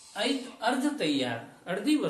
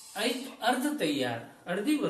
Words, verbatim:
अर्ध तैयार अर्धी